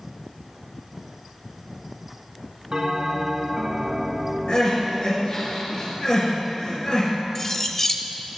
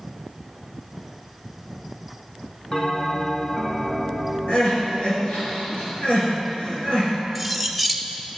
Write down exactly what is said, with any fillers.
(no speech)